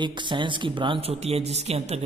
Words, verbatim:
एक साइंस की ब्रांच होती है जिसके अंतर्गत